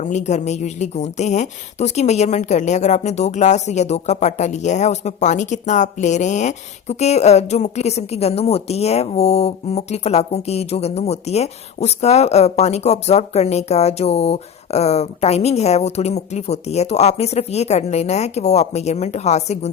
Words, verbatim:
Normally घर में usually गूंथते हैं तो उसकी मेजरमेंट कर लें। अगर आपने दो ग्लास या दो कप आटा लिया है, उसमें पानी कितना आप ले रहे हैं, क्योंकि जो मुख्तलिफ किस्म की गंदम होती है वो मुख्तलिफ इलाकों की जो गंदम होती है उसका पानी को ऑब्जॉर्ब करने का जो टाइमिंग है वो थोड़ी मुख्तलिफ होती है। तो आपने सिर्फ ये कर लेना है कि वो आप मेजरमेंट हाथ से